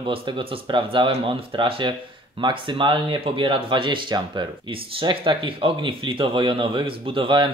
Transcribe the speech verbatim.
bo z tego co sprawdzałem, on w trasie maksymalnie pobiera dwadzieścia amperów. I z trzech takich ogniw litowo-jonowych zbudowałem